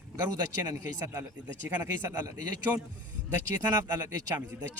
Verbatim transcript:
garuu dacheen ani keessa dhaladhe dachee kana keessa dhaladhe jechuun dachee tanaaf dhaladhe chaamiti dachee